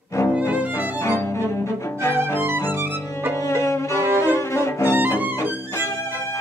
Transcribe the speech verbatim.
(no speech)